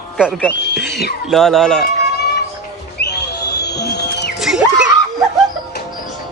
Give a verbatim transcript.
कर कर ला ला ला